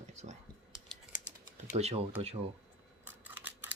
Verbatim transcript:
สวยตัวโชว์ตัวโชว์